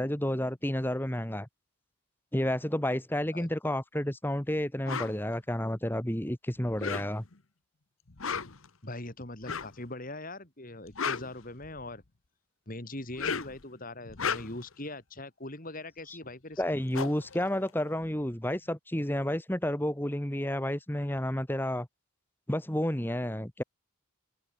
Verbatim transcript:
है जो दो हजार तीन हजार रुपये महंगा है। ये वैसे तो बाईस का है, लेकिन तेरे को आफ्टर डिस्काउंट ये इतने में पड़ जाएगा, क्या नाम है तेरा, अभी इक्कीस में पड़ जाएगा। भाई ये तो मतलब काफी बढ़िया है यार, इक्कीस हजार रुपए में। और मेन चीज ये है कि भाई तू बता रहा है तूने यूज किया, अच्छा है। कूलिंग वगैरह कैसी है भाई फिर इसमें? यूज क्या, मैं तो कर रहा हूँ यूज भाई, सब चीजें हैं भाई इसमें, टर्बो कूलिंग भी है भाई इसमें, क्या नाम है तेरा, बस वो नहीं है क्या